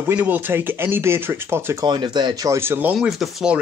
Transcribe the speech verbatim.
The winner will take any Beatrix Potter coin of their choice, along with the florin